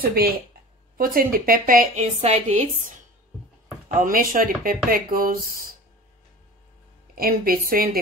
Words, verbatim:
to be putting the pepper inside it. I'll make sure the pepper goes in between the